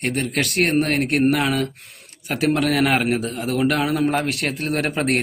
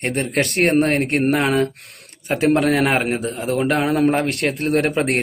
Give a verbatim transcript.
എതിർകക്ഷി എന്ന് എനിക്ക് ഇന്നാണ് സത്യം പറഞ്ഞ് ഞാൻ അറിഞ്ഞത്. അതുകൊണ്ടാണ് നമ്മൾ ആ വിഷയത്തിൽ ഇതുവരെ പ്രതികരിച്ചത്.